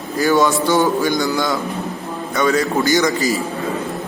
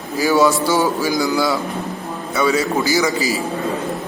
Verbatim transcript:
ഈ വസ്തുവിൽ നിന്ന് അവരെ കുടിയിറക്കി